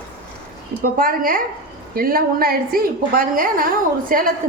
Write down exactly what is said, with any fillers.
இப்போ பாருங்கள் எல்லாம் ஒன்றாயிடுச்சு. இப்போ பாருங்கள் நான் ஒரு சேலத்து